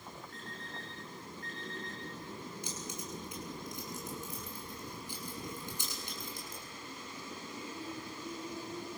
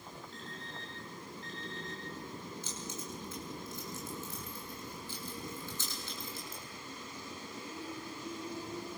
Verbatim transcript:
(no speech)